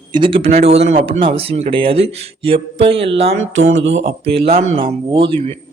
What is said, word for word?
இதுக்கு பின்னாடி ஓதணும் அப்படின்னு அவசியம் கிடையாது. எப்போ எல்லாம் தோணுதோ அப்போ எல்லாம் நாம் ஓதுவேன்